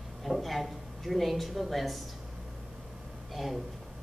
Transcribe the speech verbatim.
and add your name to the list. And